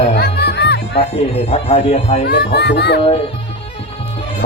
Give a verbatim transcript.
นักเตะทักทายเบียร์ไทยเล่นของสูงเลย